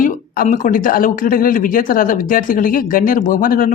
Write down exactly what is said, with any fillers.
ಹಮ್ಮಿಕೊಂಡಿದ್ದ ಹಲವು ಕ್ರೀಡೆಗಳಲ್ಲಿ ವಿಜೇತರಾದ ವಿದ್ಯಾರ್ಥಿಗಳಿಗೆ ಗಣ್ಯರು ಬಹುಮಾನಗಳನ್ನು